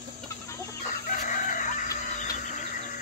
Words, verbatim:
(no speech)